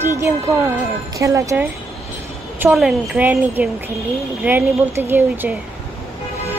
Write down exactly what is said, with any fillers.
কি গেম খেলা যায়? চলেন গ্র্যানি গেম খেলি। গ্র্যানি বলতে গিয়ে ওই যে